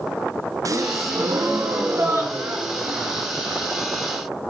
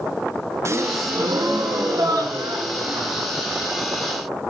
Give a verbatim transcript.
(no speech)